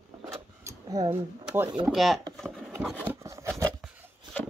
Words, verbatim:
um, what you'll get